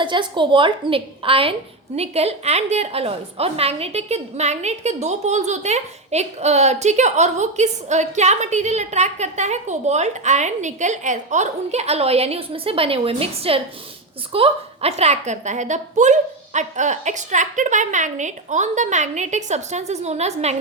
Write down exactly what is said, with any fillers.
such as cobalt, iron, निकल and there alloys. और magnetic के मैग्नेट के दो पोल्स होते हैं एक, ठीक है, और वो किस क्या मटेरियल अट्रैक्ट करता है, कोबाल्ट, आयरन, निकल और उनके अलॉय यानी उसमें से बने हुए मिक्सचर उसको अट्रैक्ट करता है. The pull extracted bye magnet on the magnetic substance is known as magnetic